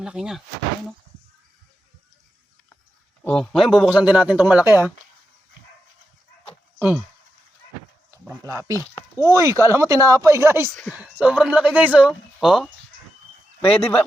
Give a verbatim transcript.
Malaki niya. Ayun, oh, ngayon bubuksan din natin tong malaki ha. Mm. Sobrang fluffy. Uy, kala mo tinapay guys. Sobrang laki guys oh. Oh. Pwede ba?